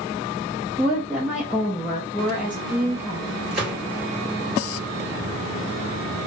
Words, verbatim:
Would that my own work were as clean-cut!